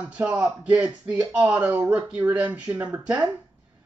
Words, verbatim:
top gets the auto rookie redemption number ten.